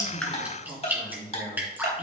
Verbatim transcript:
People get fucked around there.